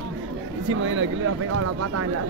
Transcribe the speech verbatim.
Si mấy lời cái lừa phải o là ba tay lại.